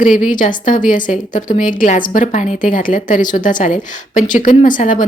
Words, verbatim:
Gravy जास्त हवी असेल तर तुम्ही एक ग्लासभर पाणी इथे घातलं तरीसुद्धा चालेल. पण चिकन मसाला